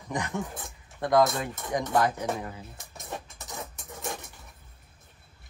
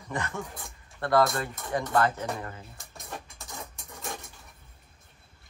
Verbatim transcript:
nó đo cái anh bài cái anh này